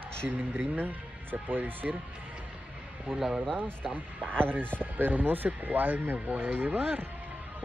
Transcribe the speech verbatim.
chilindrina, se puede decir. Pues la verdad están padres, pero no sé cuál me voy a llevar.